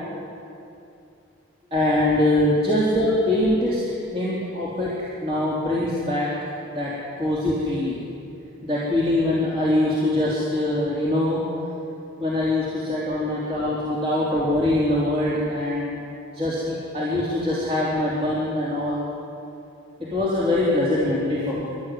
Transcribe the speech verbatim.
And uh, just the faintest hint of it now brings back that cozy feeling. That feeling when I used to just, uh, you know, when I used to sit on my couch without a worry in the world and just eat- I used to just have my bun and all. It was a very pleasant memory for me.